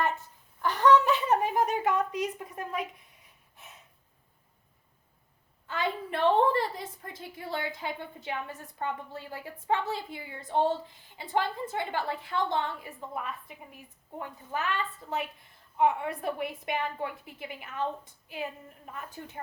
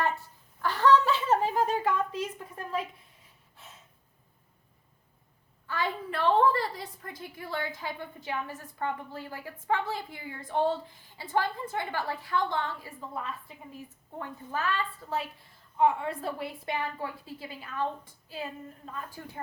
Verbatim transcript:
um, that my mother got these because I'm like, I know that this particular type of pajamas is probably, like, it's probably a few years old, and so I'm concerned about, like, how long is the elastic in these going to last, like, or is the waistband going to be giving out in not too terrible